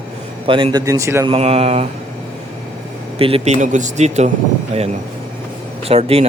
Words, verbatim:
paninda din sila mga Filipino goods dito. Ayan o, sardina.